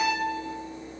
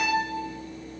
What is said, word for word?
(no speech)